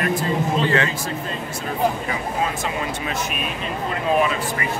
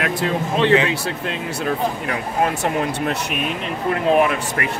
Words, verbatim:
To all your okay. basic things that are, you know, on someone's machine, including a lot of spatial